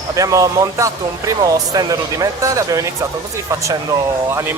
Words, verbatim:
Abbiamo montato un primo stand rudimentale, abbiamo iniziato così facendo animazioni